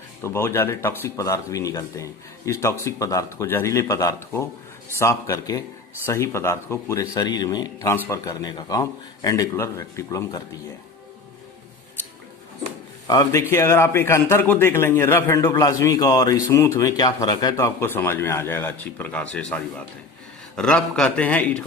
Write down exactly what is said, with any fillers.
तो बहुत ज़्यादा टॉक्सिक पदार्थ भी निकलते हैं। इस टॉक्सिक पदार्थ को, जहरीले पदार्थ को साफ करके सही पदार्थ को पूरे शरीर में ट्रांसफर करने का काम एंडिकुलर रेक्टिकुलम करती है। अब देखिए, अगर आप एक अंतर को देख लेंगे रफ एंडोप्लाज्मिक और स्मूथ में क्या फर्क है तो आपको समझ में आ जाएगा अच्छी प्रकार से सारी बातें। रफ कहते हैं इट